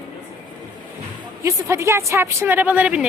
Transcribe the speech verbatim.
Yusuf hadi gel çarpışan arabalara binelim.